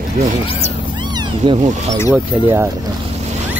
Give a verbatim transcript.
गेहूँ गेहूँ वो चले आ रहे हैं।